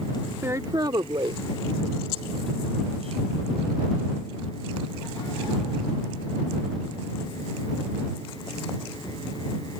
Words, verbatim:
Very probably.